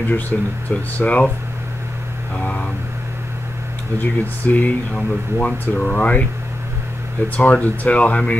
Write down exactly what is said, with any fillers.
Dangerous in to the south. Um, as you can see on the one to the right, it's hard to tell how many